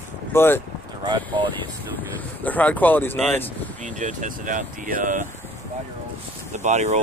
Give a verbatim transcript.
but the ride quality is still good. The ride quality is nice. And me and Joe tested out the uh, the body roll.